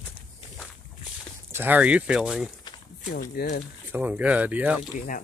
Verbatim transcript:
So how are you feeling? I'm feeling good. Feeling good, yep. I like being out.